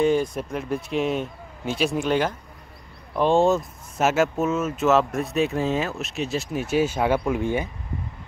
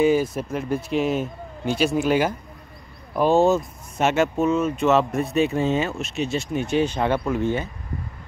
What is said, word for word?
Separate bridge के नीचे से निकलेगा और सागर पुल जो आप ब्रिज देख रहे हैं उसके जस्ट नीचे सागर पुल भी है।